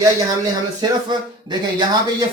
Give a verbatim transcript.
या हमने हम सिर्फ देखें यहाँ पे ये